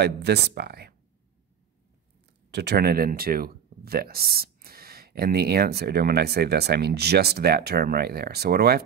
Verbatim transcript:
this by to turn it into this? And the answer, and when I say this, I mean just that term right there. So what do I have